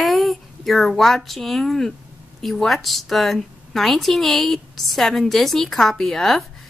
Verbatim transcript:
Today you're watching, you watched the nineteen eighty-seven Disney copy of